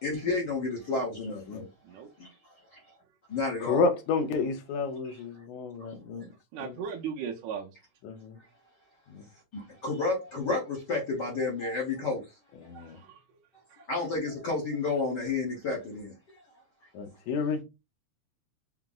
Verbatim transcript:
M P A don't get his flowers enough, man. Nope. Not at all. Corrupt don't get his flowers. Nah, Corrupt do get his flowers. Uh-huh. Corrupt, Corrupt respected by damn near every coast. Uh-huh. I don't think it's a coast he can go on that he ain't accepted in. That's Theory.